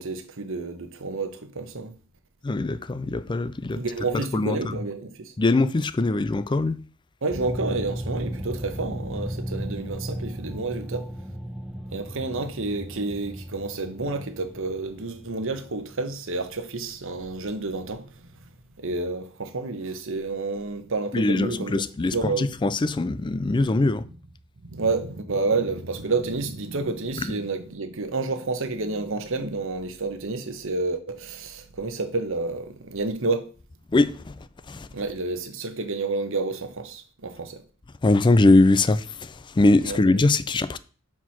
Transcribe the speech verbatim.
été exclu de, de tournois, de trucs comme ça. Ah oui, d'accord, il a pas, il a peut-être pas trop le mental. Gaël Monfils, je connais, ouais, il joue encore lui. Ouais, il joue encore et en ce moment il est plutôt très fort. Hein. Cette année deux mille vingt-cinq, il fait des bons résultats. Et après, il y en a un qui, est, qui, est, qui commence à être bon, là, qui est top douze mondial, je crois, ou treize, c'est Arthur Fils, un jeune de vingt ans. Et euh, franchement, lui, c'est, on parle un peu... J'ai l'impression que le, les sportifs français sont mieux en mieux. Hein. Ouais, bah ouais, parce que là, au tennis, dis-toi qu'au tennis, il n'y a, a qu'un joueur français qui a gagné un grand chelem dans l'histoire du tennis, et c'est... Euh, comment il s'appelle, là Yannick Noah. Oui. Ouais, il avait, c'est le seul qui a gagné Roland Garros en France, en français. Ouais, il me semble que j'ai vu ça. Mais ce que je veux dire, c'est que j'ai l'impression